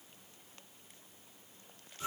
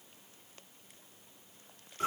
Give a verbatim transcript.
(no speech)